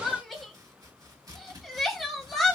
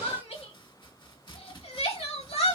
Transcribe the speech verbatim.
love me. They don't love